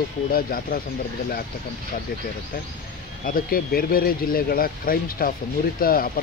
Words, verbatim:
ಕೂಡ ಜಾತ್ರಾ ಸಂದರ್ಭದಲ್ಲಿ ಆಗ್ತಕ್ಕಂಥ ಸಾಧ್ಯತೆ ಇರುತ್ತೆ. ಅದಕ್ಕೆ ಬೇರೆ ಬೇರೆ ಜಿಲ್ಲೆಗಳ ಕ್ರೈಮ್ ಸ್ಟಾಫ್ ನುರಿತ ಅಪರಾಧ